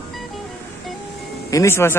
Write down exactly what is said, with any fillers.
Ini suasana